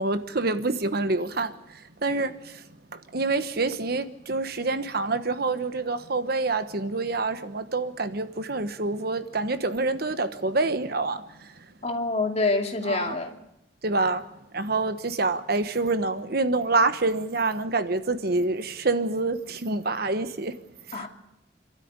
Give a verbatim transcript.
我特别不喜欢流汗，但是因为学习就是时间长了之后，就这个后背啊、颈椎啊什么都感觉不是很舒服，感觉整个人都有点驼背，你知道吗？哦，对，是这样的，对吧？然后就想，哎，是不是能运动拉伸一下，能感觉自己身姿挺拔一些？